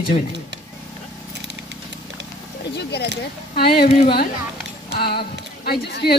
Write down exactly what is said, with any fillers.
Do it. What did you get, Edgar? Hi everyone. Uh, I just realized